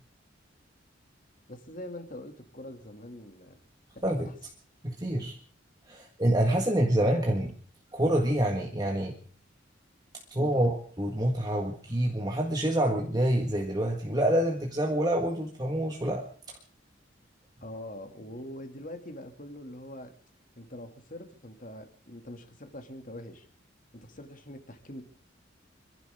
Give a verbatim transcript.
بس زي ما انت قلت الكرة زمان كانت احسن. خرجت بكتير. انا حاسس ان زمان كان الكوره دي يعني يعني صوت ومتعه وتجيب ومحدش يزعل ويتضايق زي دلوقتي، ولا لازم تكسبوا ولا وانتوا تفهموش ولا. اه ودلوقتي بقى كله اللي هو انت لو خسرت فانت انت مش خسرت عشان انت وحش، انت خسرت عشان التحكيم